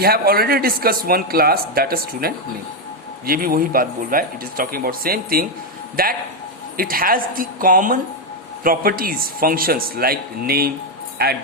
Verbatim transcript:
We have already discussed one class that a student name. ये भी वही बात बोल रहा है. It is talking about same thing, that it has the common properties, functions like name,